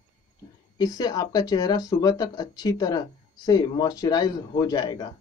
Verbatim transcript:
इससे आपका चेहरा सुबह तक अच्छी तरह से मॉइस्चराइज हो जाएगा।